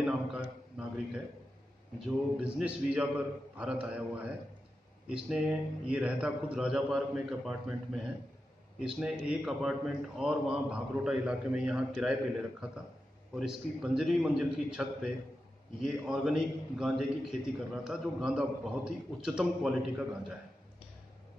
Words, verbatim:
नाम का नागरिक है जो बिजनेस वीज़ा पर भारत आया हुआ है। इसने ये रहता खुद राजा पार्क में एक अपार्टमेंट में है। इसने एक अपार्टमेंट और वहाँ भागरोटा इलाके में यहाँ किराए पे ले रखा था और इसकी पंद्रहवीं मंजिल की छत पे ये ऑर्गेनिक गांजे की खेती कर रहा था, जो गांजा बहुत ही उच्चतम क्वालिटी का गांजा है।